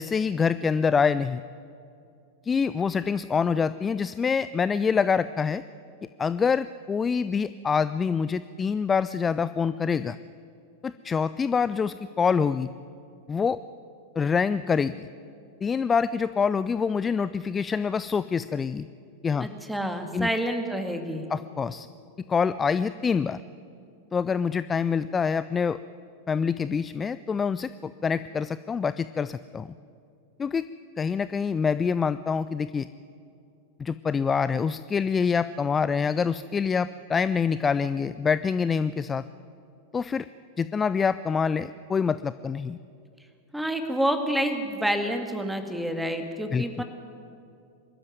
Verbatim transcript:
जैसे ही घर के अंदर आए नहीं कि वो सेटिंग्स ऑन हो जाती हैं जिसमें मैंने ये लगा रखा है कि अगर कोई भी आदमी मुझे तीन बार से ज़्यादा फ़ोन करेगा, तो चौथी बार जो उसकी कॉल होगी, वो रैंग करेगी। तीन बार की जो कॉल होगी वो मुझे नोटिफ़िकेशन में बस शोकेस करेगी कि हाँ, अच्छा, इन साइलेंट रहेगी। ऑफ कोर्स कि कॉल आई है तीन बार। तो अगर मुझे टाइम मिलता है अपने फैमिली के बीच में तो मैं उनसे क कनेक्ट कर सकता हूँ, बातचीत कर सकता हूँ। क्योंकि कहीं न कहीं मैं भी ये मानता हूँ कि देखिए, जो परिवार है उसके लिए ही आप कमा रहे हैं, अगर उसके लिए आप टाइम नहीं निकालेंगे, बैठेंगे नहीं उनके साथ, तो फिर जितना भी आप कमा लें, कोई मतलब का नहीं। हाँ, एक वर्क लाइफ बैलेंस होना चाहिए, राइट? क्योंकि बिल्कुल।